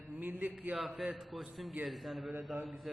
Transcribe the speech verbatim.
milli kıyafet, kostüm giyeriz. Yani böyle daha güzel